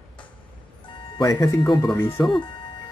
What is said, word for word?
¿Pareja sin compromiso?